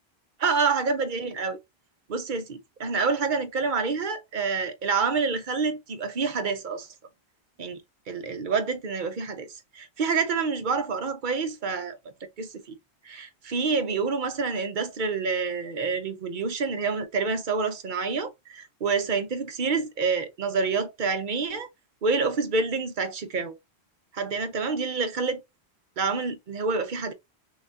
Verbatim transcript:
اه اه حاجات بديهية قوي. بص يا سيدي، احنا اول حاجة هنتكلم عليها آه العوامل اللي خلت يبقى فيه حداثة اصلا، يعني ال- اللي ودت ان يبقى فيه حداثة. في حاجات انا مش بعرف اقراها كويس فمتركزش فيها. في بيقولوا مثلا industrial آه، revolution اللي هي تقريبا الثورة الصناعية، و scientific series آه، نظريات علمية، والاوفيس بيلدينجز بتاعت شيكاغو. حد هنا تمام؟ دي اللي خلت العوامل اللي هو يبقى فيه حداثة.